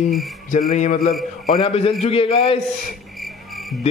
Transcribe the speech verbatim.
जल रही है मतलब, और यहाँ पे जल चुकी है गाइस।